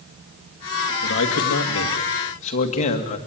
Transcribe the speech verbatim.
But I could not make it. So again,